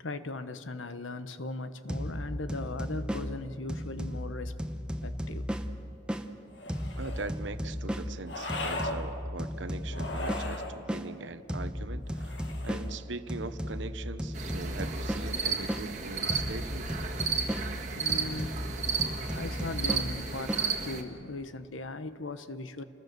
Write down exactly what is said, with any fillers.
try to understand. I learn so much more, and the other person is usually more respective. Uh, that makes total sense. It's about connection, not just winning an argument. And speaking of connections, so have you seen any good movies lately? Mm, I saw Dune Part two recently. Uh, It was visually